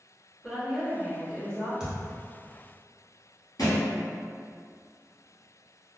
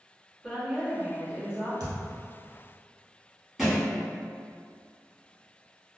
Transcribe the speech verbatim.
But on the other hand, it was opposite.